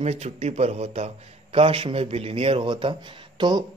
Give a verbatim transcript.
मैं छुट्टी पर होता, काश मैं बिलियनियर होता। तो